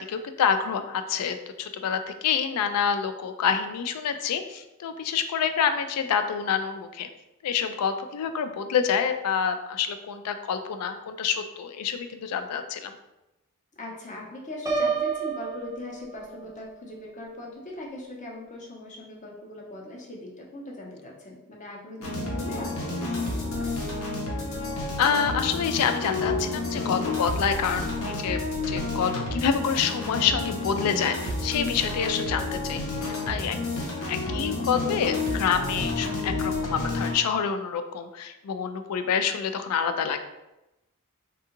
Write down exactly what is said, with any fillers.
কেউ কিন্তু আগ্রহ আছে। তো ছোটবেলা থেকেই নানা লোককাহিনী শুনেছি। তো বিশেষ করে গ্রামের যে দাদু নানুর মুখে। তো এসব গল্প কিভাবে করে বদলে যায় বা আসলে কোনটা কল্পনা, কোনটা সত্য এসবই কিন্তু জানতে চাচ্ছিলাম। আচ্ছা, আপনি কি আসলে জানতে চাচ্ছেন গল্পের ঐতিহাসিক বাস্তবতা খুঁজে বের করার পদ্ধতি নাকি আসলে কেমন করে সময়ের সঙ্গে গল্পগুলা বদলায় সেই দিকটা কোনটা জানতে চাচ্ছেন? মানে আগ্রহের দিকটা বললে আমি আপনাকে বলতে পারবো। আ আসলে এই যে আমি জানতে চাচ্ছিলাম যে গল্প বদলায় কারণ এই যে, যে গল্প কিভাবে করে সময়ের সঙ্গে বদলে যায় সেই বিষয়টাই আসলে জানতে চাই। আ এক একই গল্পে গ্রামে স একরকম আবার ধরেন শহরে অন্যরকম এবং অন্য পরিবারে শুনলে তখন আলাদা লাগে।